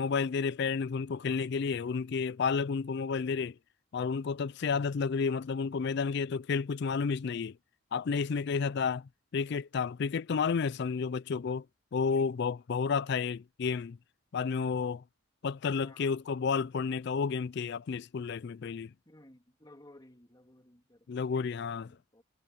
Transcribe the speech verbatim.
Mobile दे रहे parents उनको खेलने के लिए, उनके पालक उनको मोबाइल दे रहे, और उनको तब से आदत लग रही है, मतलब उनको मैदान के तो खेल कुछ मालूम ही नहीं है। आपने इसमें कैसा था, क्रिकेट था, क्रिकेट तो मालूम है समझो बच्चों को, वो भ- भंवरा था एक गेम, बाद में वो पत्थर लग के उसको बॉल फोड़ने का वो गेम थे अपने स्कूल लाइफ में पहले। हम्म, लगोरी लगोरी करके लगोरी, हाँ।